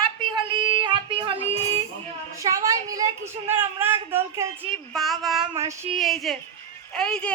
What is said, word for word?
happy Holi happy Holi সবাই মিলে কি সুন্দর আমরা দোল খেলছি বাবা মাসি এই যে এই যে